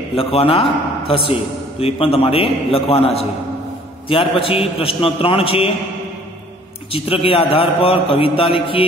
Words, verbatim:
લખવાના થશે, તો એ પણ તમારે લખવાના છે. ત્યાર પછી પ્રશ્ન ત્રણ છે, ચિત્ર કે આધાર પર કવિતા लिखिए.